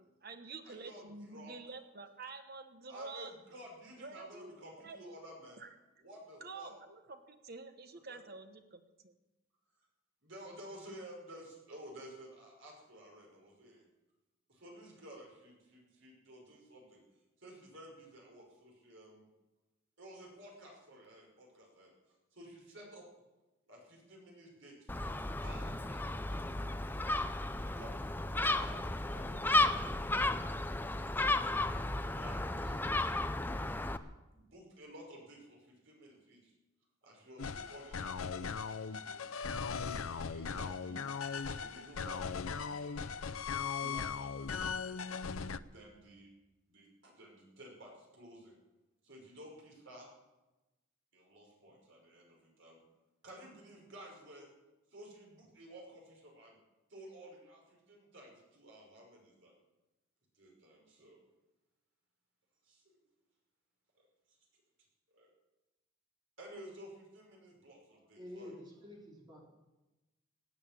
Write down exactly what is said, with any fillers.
And you Are you on collect the drug? left back. I'm on I'm a drug. god. Do you think I'm going to be Ready, competing with other men? What the go. fuck? I'm not competing. It's you guys that will do competing. There, there was a, um, there's, oh, there's an article I read. There was a, so this girl, like, she, she, she was doing something. Said she's very busy at work, so she, um, it was a podcast, sorry, a podcast. Uh, so she set up a fifteen minutes date. Booked a lot of dates for fifteen minutes each. And she was recording. Closing. So if you don't kiss her, you've lost points at the end of it. Um, can you believe guys were so she booked in one coffee shop and told all the uh, fifteen times two hours? How many is that? Fifteen times so. Anyway, so fifteen minutes blocks of things. Hey, the spirit is back.